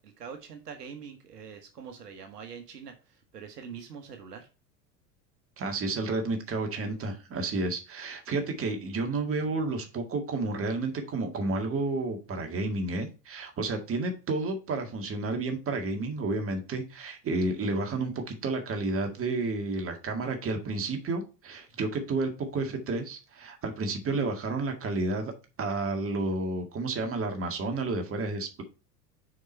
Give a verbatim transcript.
El K ochenta Gaming es como se le llamó allá en China, pero es el mismo celular. Así es el Redmi K ochenta, así es. Fíjate que yo no veo los Poco como realmente como, como algo para gaming, ¿eh? O sea, tiene todo para funcionar bien para gaming, obviamente. Eh, le bajan un poquito la calidad de la cámara, que al principio, yo que tuve el Poco F tres, al principio le bajaron la calidad a lo, ¿cómo se llama? Al armazón, a lo de fuera de